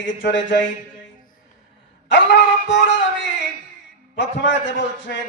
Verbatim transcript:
চলে যাই। আল্লাহ রাব্বুল আলামিন প্রথমে বলছেন